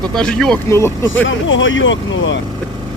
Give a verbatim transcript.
Та ж йокнуло. Самого йокнуло.